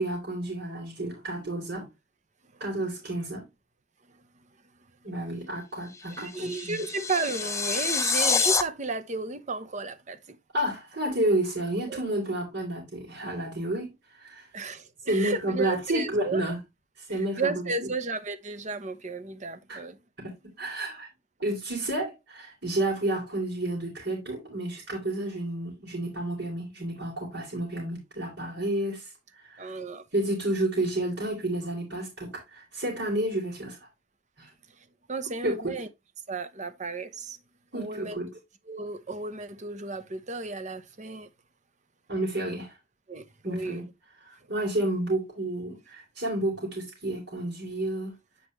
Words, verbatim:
et a conduit à l'âge de quatorze ans, quatorze quinze ans. Bah oui, à quoi? Je ne suis pas loin, j'ai juste appris la théorie, pas encore la pratique. Ah, la théorie, c'est rien, tout le monde peut apprendre la, thé- à la théorie. C'est mettre en pratique maintenant. C'est mettre en pratique. Ça, j'avais déjà mon permis d'apprendre. Tu sais, j'ai appris à conduire de très tôt, mais jusqu'à présent, je, je n'ai pas mon permis. Je n'ai pas encore passé mon permis. La paresse. Oh. Je dis toujours que j'ai le temps et puis les années passent. Donc, cette année, je vais faire ça. Non, c'est un vrai, ça, la paresse. On remet, toujours, on remet toujours à plus tard et à la fin... On ne fait rien. Oui. On ne fait rien. Moi, j'aime beaucoup, j'aime beaucoup tout ce qui est conduire.